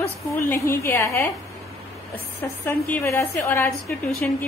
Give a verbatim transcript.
वो स्कूल नहीं गया है सत्संग की वजह से और आज उसके ट्यूशन की